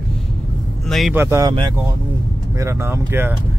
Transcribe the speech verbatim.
नहीं पता मैं कौन हूँ, मेरा नाम क्या है।